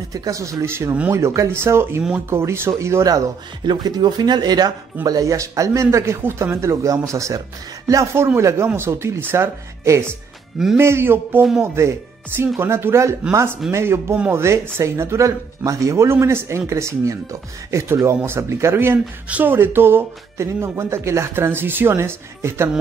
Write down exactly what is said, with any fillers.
En este caso se lo hicieron muy localizado y muy cobrizo y dorado. El objetivo final era un balayage almendra, que es justamente lo que vamos a hacer. La fórmula que vamos a utilizar es medio pomo de cinco natural más medio pomo de seis natural más diez volúmenes en crecimiento. Esto lo vamos a aplicar bien, sobre todo teniendo en cuenta que las transiciones están muy